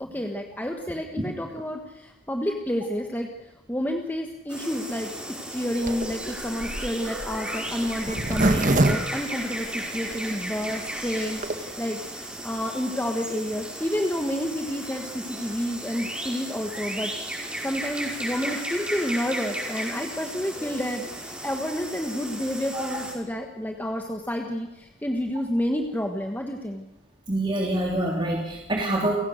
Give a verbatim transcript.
Okay, like I would say, like if I talk about public places, like women face issues like staring, like if someone's staring at us, like unwanted comments or uncomfortable situation in bus, train, like uh, in crowded areas. Even though many cities have C C T Vs and police also, but sometimes women still feel nervous, and I personally feel that awareness and good behavior from our soci- like our society can reduce many problems. What do you think? Yeah, yeah, you are right. But how about